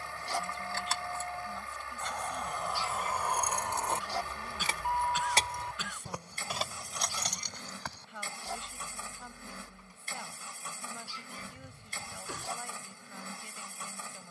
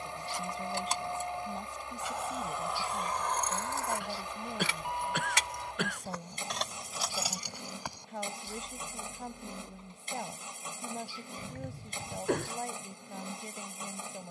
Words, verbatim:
These relations must be succeeded in percent only by what is near them, and so on. The house wishes to accompany himself, you must excuse yourself politely from giving him so much